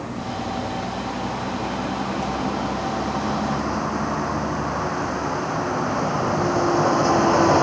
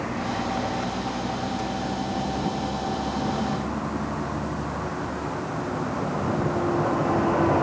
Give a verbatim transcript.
(no speech)